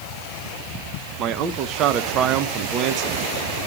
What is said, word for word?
My uncle shot a triumphant glance at me.